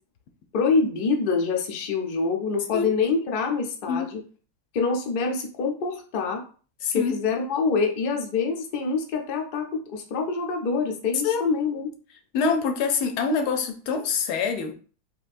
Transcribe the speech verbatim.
proibidas de assistir o jogo, não podem Sim. nem entrar no Sim. estádio, porque não souberam se comportar, porque Sim. fizeram um auê. E às vezes tem uns que até atacam os próprios jogadores, tem isso Sim. também, né. Não, porque assim, é um negócio tão sério